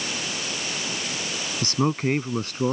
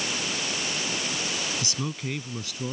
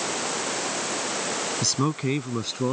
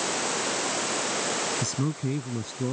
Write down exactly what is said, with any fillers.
The smoke came from a strong